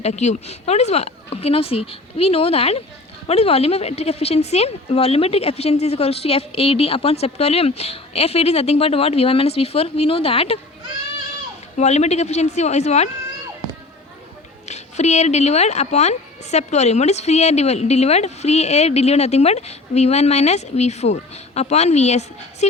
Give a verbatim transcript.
a cube. Now what is okay? Now see, we know that what is volumetric efficiency? Volumetric efficiency is equals to F A D upon septvolume. F A D is nothing but what? V one minus V four. We know that volumetric efficiency is what? Free air delivered upon septvolume. What is free air delivered? Free air delivered nothing but V one minus V four upon V S. See,